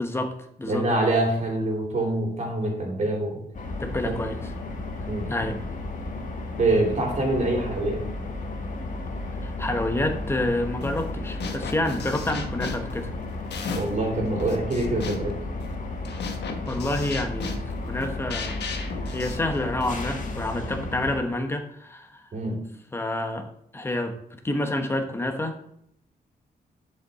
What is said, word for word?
بالظبط بالظبط. لأنها عليها خل وتوم وبتاع ومتبلة. تتبلها كويس. ايوه. بتعرف تعمل اي حلويات؟ حلويات ما جربتش، بس يعني جربت اعمل كنافه قبل كده. والله كانت مطلوبه كتير كده. والله يعني كنافه هي سهله نوعا ما، وعملتها كنت عاملها بالمانجا. امم فهي بتجيب مثلا شويه كنافه